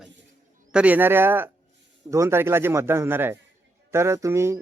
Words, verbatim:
तर येणाऱ्या दोन तारखेला जे मतदान होणार आहे तर तुम्ही